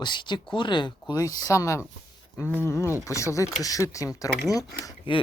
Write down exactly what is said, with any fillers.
Оскільки кури, коли саме ну, почали кришити їм траву, і